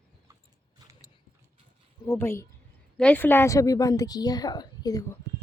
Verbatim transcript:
ओ भाई guys flash अभी बंद किया है, ये देखो।